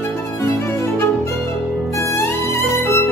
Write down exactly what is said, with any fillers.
(no speech)